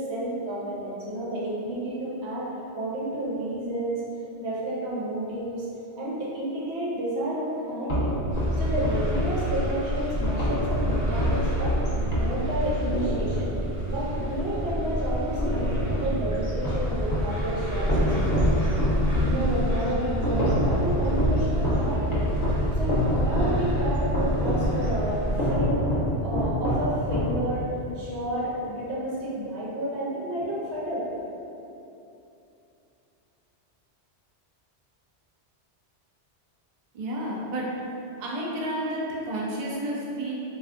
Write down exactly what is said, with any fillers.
self governance, you know, the ability to act according to reasons, reflect on motives, and integrate desire with harmony. So the rigorous elections machines of mechanics are motorized initiation, but human developers always need human dedication to the complex processes. You know, the governance also having cultivation of character. So how do we try to foster a frame uh, of a failure, sure, deterministic microtyping? I don't find it. Yeah, but I grant that the consciousness beat